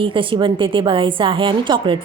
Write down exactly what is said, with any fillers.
ही कशी बनते ते बघायचं आहे आणि चॉकलेट